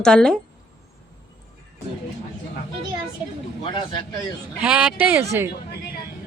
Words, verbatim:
তাহলে হ্যাঁ একটাই আছে।